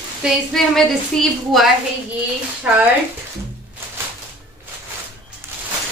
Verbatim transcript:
तो इसमें हमें रिसीव हुआ है ये शर्ट,